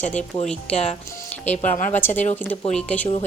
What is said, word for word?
বাচ্চাদের পরীক্ষা, এরপর আমার বাচ্চাদেরও কিন্তু পরীক্ষা শুরু